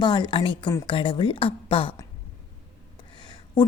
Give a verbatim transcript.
வாள் அணைக்கும் கடவுள் அப்பா.